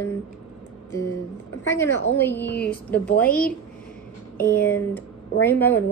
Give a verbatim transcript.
Um, the, I'm probably gonna only use the blade and rainbow and